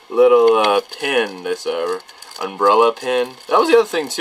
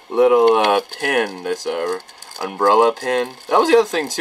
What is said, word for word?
little uh, pin, this uh, umbrella pin. That was the other thing too.